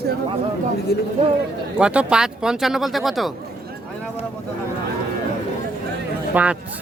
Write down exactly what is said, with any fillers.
কত? পাঁচ পঞ্চান্ন বলতে কত? পাঁচ